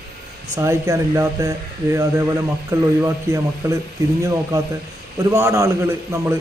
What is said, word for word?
സഹായിക്കാനില്ലാത്ത, അതേപോലെ മക്കൾ ഒഴിവാക്കിയ, മക്കൾ തിരിഞ്ഞു നോക്കാത്ത ഒരുപാട് ആളുകൾ നമ്മൾ